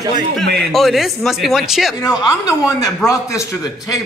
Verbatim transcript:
Oh, it is? Must be one chip. You know, I'm the one that brought this to the table.